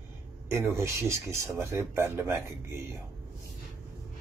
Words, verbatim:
inuu heshiiskii samareeb baarlamaanka geeyo.